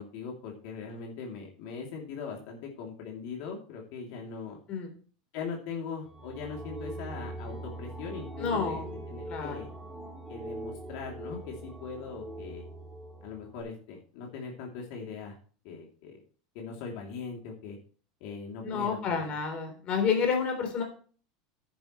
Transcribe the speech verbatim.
contigo porque realmente me me he sentido bastante comprendido. Creo que ya no Mm. ya no tengo o ya no siento esa autopresión incluso de de No, tener que claro. que demostrar, ¿no? Que sí puedo o que a lo mejor, este, no tener tanto esa idea que que que no soy valiente o que, eh, no No, puedo, para ¿no? nada. Más bien eres una persona